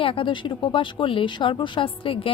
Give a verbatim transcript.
একাদশীর উপবাস করলে সর্বশাস্ত্রে জ্ঞান